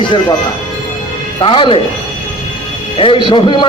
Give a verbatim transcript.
কথা। তাহলে এই শফি